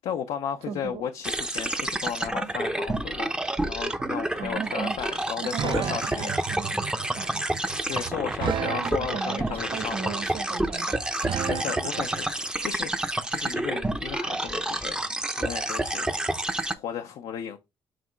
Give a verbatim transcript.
但我爸妈会在我起之前先去帮我买好饭，然后然后让我陪我吃完饭，然后再送我上学。对，送我上学，然后送完我上学，然后就上班。我感觉就是就是一个一个好的一个，永远都是活在父母的影